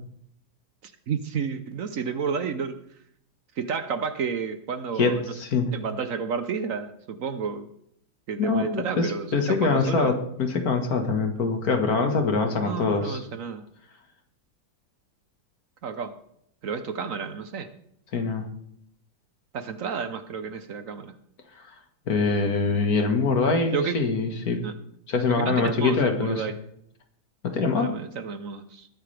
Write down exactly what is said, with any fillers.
Sí, no, si recuerdo ahí, no. Si estás capaz que cuando, ¿Quién? no sé, Sí. en pantalla compartida, supongo que te No, molestará, pens- pero si pensé estás que jugando avanzaba, solo, pensé que avanzaba también por buscar, pero avanza, pero avanza con no, no todos. avanza nada. Claro, claro. Pero es tu cámara, no sé. Sí, no. Está centrada además creo que en ese la cámara. Eh, y el muro ahí, Lo que, sí, sí. ah, Se hace lo más que no grande, más chiquito, tenemos es depende de modo eso. ahí. ¿No tiene Para mod? meter de modos.